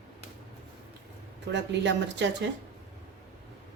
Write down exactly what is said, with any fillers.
થોડાક લીલા મરચાં છે,